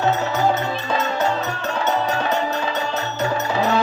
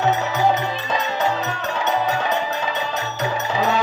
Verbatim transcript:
(no speech)